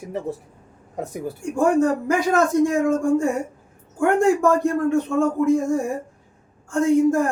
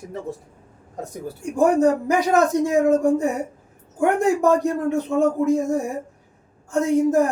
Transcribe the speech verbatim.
சின்ன கொஸ்டின் கடைசி கொஸ்டின். இப்போ இந்த மேஷராசினியர்களுக்கு வந்து குழந்தை பாக்கியம் என்று சொல்லக்கூடியது அது இந்த